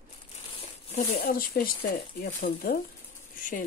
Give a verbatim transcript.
Tabii alışveriş de yapıldı. Şu şeyler